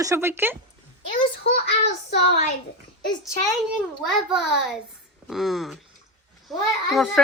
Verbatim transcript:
সবাইকে It was hot outside. It's changing weathers. Hmm. What?